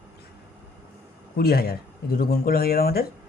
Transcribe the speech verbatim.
কুড়ি হাজার এই দুটো গুণ করলে হয়ে যাবে আমাদের